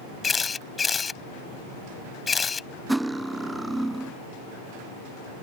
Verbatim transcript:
(no speech)